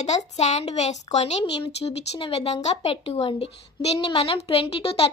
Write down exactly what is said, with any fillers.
లేదా శాండ్ వేసుకొని మేము చూపించిన విధంగా పెట్టుకోండి. దీన్ని మనం ట్వంటీ టు థర్టీ